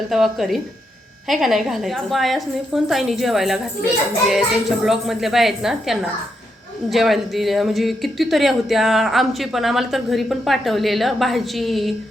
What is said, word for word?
तेव्हा करीन आहे का नाही घालायचं. बायासने पण ताईने जेवायला घातले, म्हणजे त्यांच्या ब्लॉकमधल्या बाया आहेत ना त्यांना जेवायला दिले, म्हणजे कितीतरी होत्या. आमची पण आम्हाला तर घरी पण पाठवलेलं भाजी